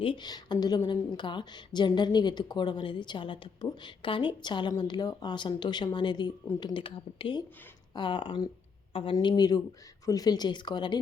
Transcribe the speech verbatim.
అందులో మనం ఇంకా జెండర్ని వెతుక్కోవడం అనేది చాలా తప్పు. కానీ చాలా మందిలో ఆ సంతోషం అనేది ఉంటుంది కాబట్టి అవన్నీ మీరు ఫుల్ఫిల్ చేసుకోవాలని